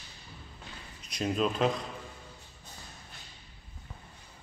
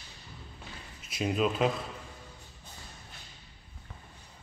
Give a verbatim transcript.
İkinci otaq.